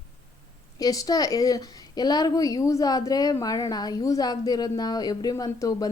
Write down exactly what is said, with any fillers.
ಎಷ್ಟ ಎಲ್ಲರಿಗೂ ಯೂಸ್ ಆದರೆ ಮಾಡೋಣ, ಯೂಸ್ ಆಗದಿರೋದನ್ನ ಎವ್ರಿ ಮಂತು ಬಂದು